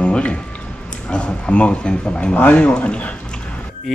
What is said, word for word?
거지? 알았어, 밥 먹을 테니까 많이 먹어. 아니요, 아니야.